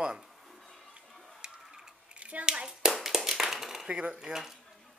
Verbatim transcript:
One. Feel like. Pick it up, yeah.